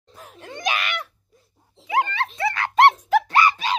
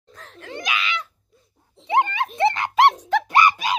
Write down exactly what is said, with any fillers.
No! You have to not touch the baby!